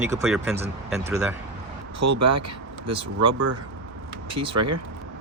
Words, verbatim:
You can put your pins in, in through there. Pull back this rubber piece right here.